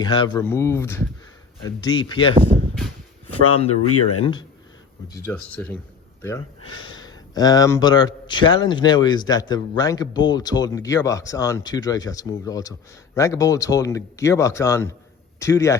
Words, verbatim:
We have removed a D P F from the rear end, which is just sitting there. Um, but our challenge now is that the Rankin bolts holding the gearbox on, two drive shafts moved also. Rankin bolts holding the gearbox on to the